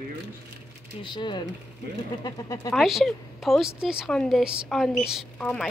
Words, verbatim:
You should. I should post this on this on this on my